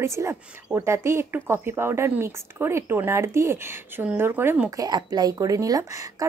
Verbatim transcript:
করেছিলাম ওটাতেই একটু কফি পাউডার মিক্সড করে টোনার দিয়ে সুন্দর করে মুখে অ্যাপ্লাই করে নিলাম।